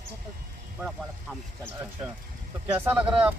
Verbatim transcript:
बड़ा वाला फार्म चल रहा है। अच्छा, तो कैसा लग रहा है आपको?